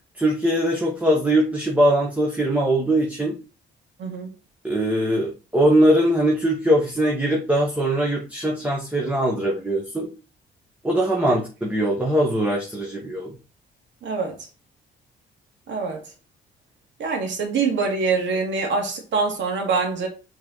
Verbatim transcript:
Türkiye'de çok fazla yurt dışı bağlantılı firma olduğu için Hı hı. e, onların hani Türkiye ofisine girip daha sonra yurt dışına transferini aldırabiliyorsun. O daha mantıklı bir yol, daha az uğraştırıcı bir yol. Evet. Evet. Yani işte dil bariyerini aştıktan sonra bence